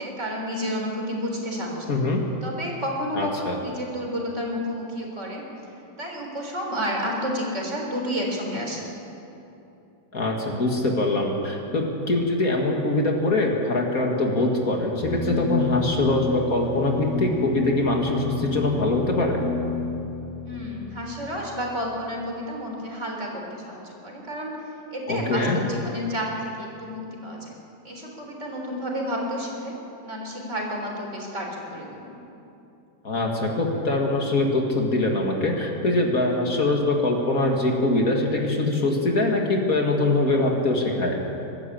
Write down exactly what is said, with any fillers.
কারণ নিজের অনুভূতি বুঝতে সাহস হু, দেয়। হু। তবে কখনো, কখনো আচ্ছা। নিজের দুর্বলতার মুখোমুখি করে। তাই উপশম আর আত্মজিজ্ঞাসা দুটোই একসঙ্গে আসে। আচ্ছা, বুঝতে পারলাম। তো কেউ যদি এমন কবিতা পড়ে ভারাক্রান্ত বোধ করেন, সেক্ষেত্রে তখন হাস্যরস বা কল্পনা ভিত্তিক কবিতা কি মানসিক স্বাস্থ্যের জন্য ভালো হতে পারে? হুম, হাস্যরস বা কল্পনার কবিতা মনকে হালকা করতে সাহায্য করে। কারণ এতে ওকে। বাস্তব জীবনের চাপ থেকে একটু মুক্তি পাওয়া যায়। এসব কবিতা নতুনভাবে ভাবতেও শেখায়, মানসিক ভার কমাতেও বেশ কার্যকর এগুলো। আচ্ছা, খুব দারুণ আসলে তথ্য দিলেন আমাকে। তো এই যে আ হাস্যরস বা কল্পনার যে কবিতা, সেটা কি শুধু স্বস্তি দেয় নাকি আ নতুনভাবে ভাবতেও শেখায়?